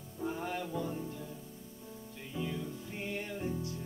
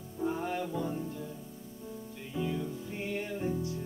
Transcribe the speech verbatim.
I wonder, do you feel it too?